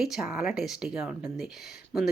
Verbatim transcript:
చాలా టేస్టీగా ఉంటుంది. ముందు